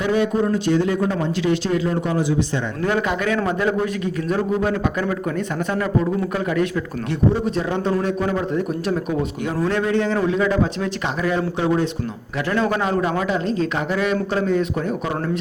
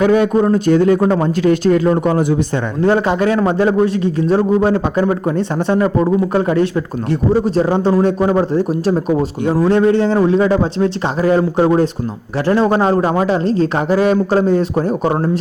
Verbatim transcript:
కాకరకాయ కూరను చేదు లేకుండా మంచి టేస్టీ ఎట్లా వండుకోవాలో చూపిస్తారా. ముందుగా కాకరకాయను మధ్యలో కోసి ఈ గింజలు గూబాన్ని పక్కన పెట్టుకుని సన్న సన్న పొడుగు ముక్కలు కడిగేసి పెట్టుకుందాం. ఈ కూరకు జర్రంత నూనె ఎక్కువనే పడుతుంది, కొంచెం ఎక్కువ పోసుకుందాం. నూనె వేడిగానే ఉల్లిగడ్డ పచ్చిమిర్చి కాకరకాయ ముక్కలు కూడా వేసుకుందాం. గట్లనే ఒక నాలుగు టమాటాలని ఈ కాకరకాయ ముక్కల మీద వేసుకొని ఒక రెండు నిమిషాలు